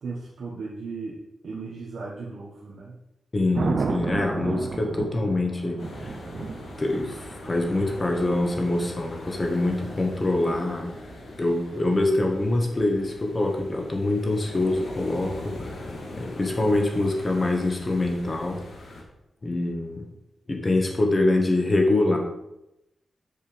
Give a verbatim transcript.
tem esse poder de energizar de novo, né? Sim, sim. É, a música é totalmente. te- Faz muito parte da nossa emoção, né? Consegue muito controlar. Eu, eu mesmo tenho algumas playlists que eu coloco aqui. Eu tô muito ansioso, eu coloco. é, Principalmente música mais instrumental. E, e tem esse poder, né, de regular.